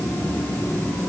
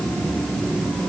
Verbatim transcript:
(no speech)